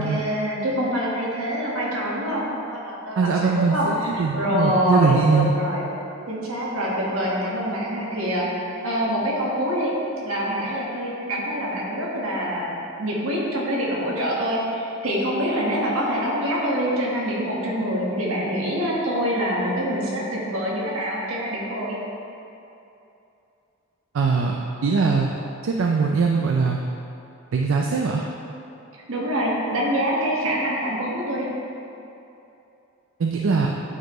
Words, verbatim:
Về tôi không phải là thay thế vai trò, đúng hông? Mà mình, à, À, là dạ sếp, vâng, đúng vâng, hông? sếp thì đúng rồi, tôi Rồi, đồng ý. đúng rồi, chính xác rồi, tuyệt vời, cảm ơn bạn ha. Thì, ờ, ờ, một cái câu cuối đi, là hồi nãy giờ tôi cảm thấy là bạn rất là nhiệt huyết trong cái việc là hỗ trợ tôi, thì không biết là nếu mà có thể đánh giá tôi đi, trên năm điểm một trên mười thì bạn nghĩ á tôi là một cái người sếp tuyệt vời như thế nào trên năm điểm mười? Ờ, ý là sếp đang muốn em, gọi là, đánh giá sếp ạ? Đúng rồi, đánh giá cái khả năng phỏng vấn của tôi đi. Em nghĩ là